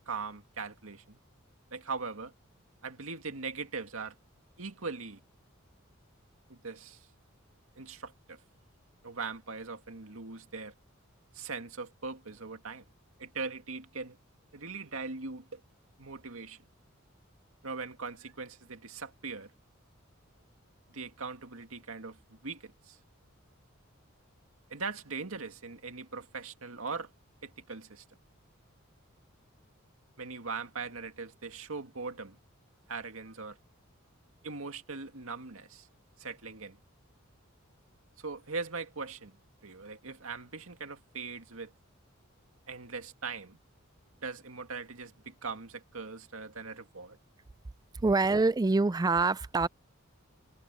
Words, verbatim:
calm calculation. Like, however, I believe the negatives are equally this instructive. Vampires often lose their sense of purpose over time. Eternity, it can really dilute motivation. You know, when consequences they disappear, the accountability kind of weakens. And that's dangerous in any professional or ethical system. Many vampire narratives they show boredom, arrogance, or emotional numbness settling in. So here's my question to you. Like, if ambition kind of fades with endless time, does immortality just becomes a curse rather than a reward? Well, you have touched